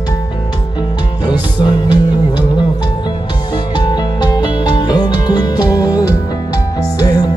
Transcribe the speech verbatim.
Yo soy